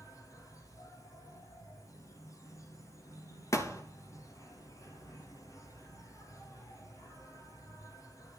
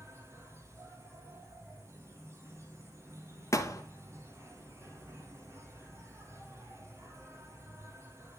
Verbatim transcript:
(no speech)